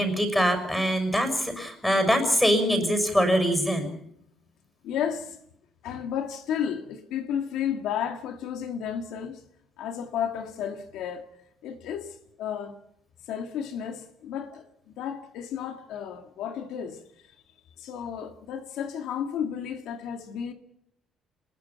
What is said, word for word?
empty cup, and that's uh, that saying exists for a reason. Yes, and but still, if people feel bad for choosing themselves as a part of self care, it is uh, selfishness, but that is not uh, what it is. So that's such a harmful belief that has been